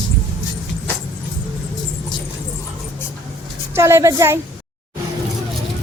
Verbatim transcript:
চলো এবার যাই।